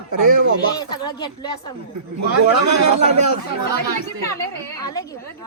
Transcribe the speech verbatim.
अरे बाबा सगळं घेतलोय असं गोळा मागायला लागले.